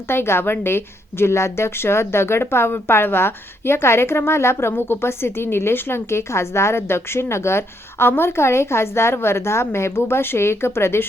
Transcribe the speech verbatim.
ताई गावंडे, जिल्हाध्यक्ष दगड पाळवा। या कार्यक्रमाला प्रमुख उपस्थिती निलेश लंके, खासदार दक्षिण नगर, अमर काळे, खासदार वर्धा, मेहबूबा शेख, प्रदेश